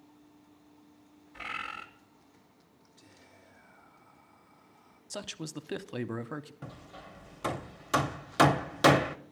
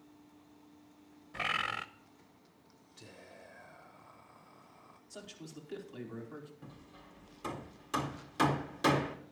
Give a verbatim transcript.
Such was the fifth labor of Hercules.